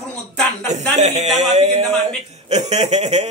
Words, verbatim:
pour mu daan ndax daan yi daan waa Pikine dama métti